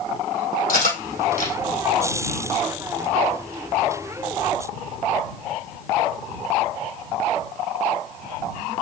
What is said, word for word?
(no speech)